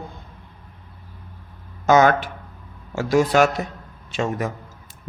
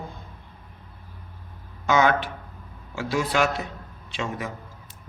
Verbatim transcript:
आठ और दो सात चौदह।